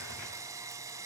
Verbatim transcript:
(no speech)